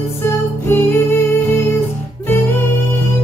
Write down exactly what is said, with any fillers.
(no speech)